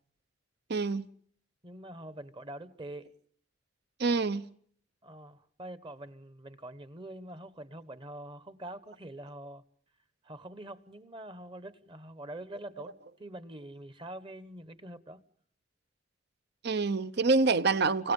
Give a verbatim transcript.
Ừ. nhưng mà họ vẫn có đạo đức tệ. Ừ. Ờ, và có vẫn vẫn có những người mà học vấn học vấn họ không cao, có thể là họ họ không đi học nhưng mà họ rất họ có đạo đức rất là tốt, thì bạn nghĩ vì sao về những cái trường hợp đó? Ừ. Thì mình thấy bạn nói cũng có